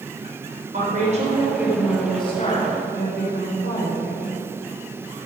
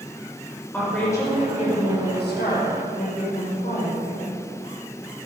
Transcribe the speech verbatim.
Operation appears on the start when we can fly.